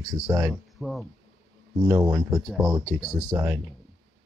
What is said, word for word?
aside. No one puts politics aside.